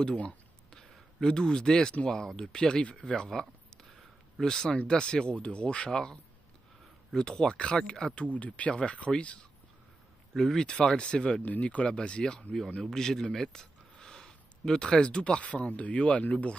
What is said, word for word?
Baudouin. Le douze, Déesse Noire de Pierre-Yves Vervat. Le cinq, Dacero de Rochard. Le trois, Crac Atout de Pierre Vercruys. Le huit, Pharrell Seven de Nicolas Bazir, lui on est obligé de le mettre. Le treize, Doux Parfum de Johan Le Bourgeois.